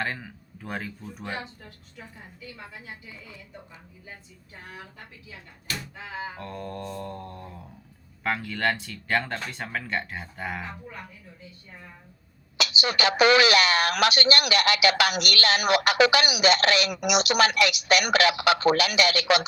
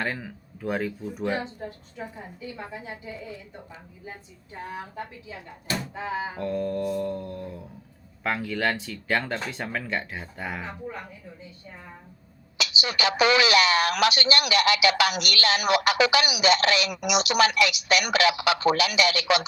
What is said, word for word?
Kemarin dua ribu dua. Sudah, sudah, sudah ganti, makanya D E untuk panggilan sidang, tapi dia nggak datang. Oh, panggilan sidang tapi sampean nggak datang. Sudah pulang Indonesia. Sudah pulang, maksudnya nggak ada panggilan. Aku kan nggak renew, cuman extend berapa bulan dari kontrak.